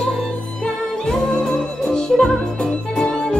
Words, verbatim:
Eskania,